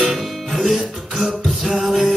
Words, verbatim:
I lit the cup of honey.